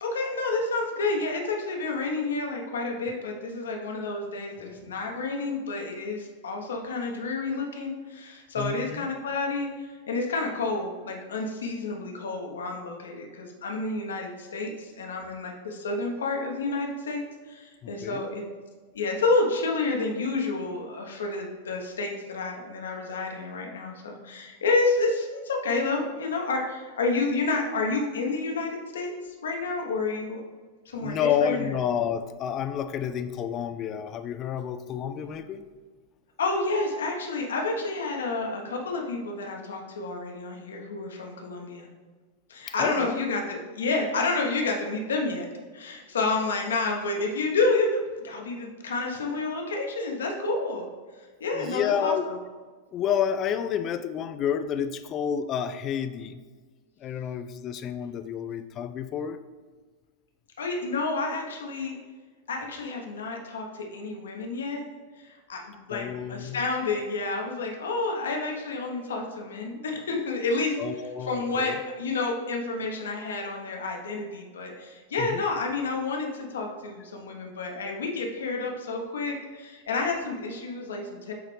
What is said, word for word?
Okay, no, this sounds good. Yeah, it's actually been raining here like quite a bit, but this is like one of those days that it's not raining, but it is also kind of dreary looking. So it is Mhm. kind of cloudy and it's kind of cold, like unseasonably cold where I'm located because I'm in the United States and I'm in like the southern part of the United States. And Okay. so it's yeah, it's a little chillier than usual uh, for the the states that I that I reside in right now. So it is it's it's okay though. You know, our are you you're not are you in the United States right now or are you somewhere No, different I'm or not. I- I'm located in Colombia. Have you heard about Colombia, maybe? Oh yes, actually I've actually had a, a couple of people that I've talked to already on here who are from Colombia. I don't know if Okay. you got to yeah, I don't know if you got to meet them yet. So I'm like, nah, but if you do, you y'all be the kind of similar locations. That's cool. Yeah, no, that's Yeah. awesome. Well, I I only met one girl that it's called uh, Heidi. I don't know if it's the same one that you already talked before. Oh yeah, no, I actually I actually have not talked to any women yet. I, like Oh. astounding. Yeah, I was like, "Oh, I've actually only talked to men." At least from what, Okay. you know, information I had on their identity, but yeah, no, Mhm. I mean, I wanted to talk to some women, but hey, we get paired up so quick and I had some issues like some tech